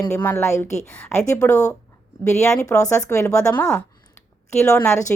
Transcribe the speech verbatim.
అండి మన లైవ్కి. అయితే ఇప్పుడు బిర్యానీ ప్రాసెస్కి వెళ్ళిపోదామా. కిలోన్నర చికెన్